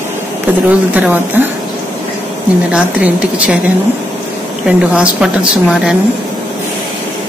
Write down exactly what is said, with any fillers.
పది రోజుల తర్వాత నిన్న రాత్రి ఇంటికి చేరాను. రెండు హాస్పిటల్స్ మారాను.